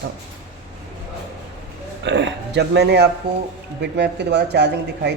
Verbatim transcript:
जब मैंने आपको बिटमैप के द्वारा चार्जिंग दिखाई